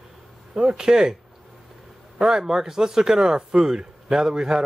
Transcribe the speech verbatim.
Okay. Alright, Marcus, let's look at our food now that we've had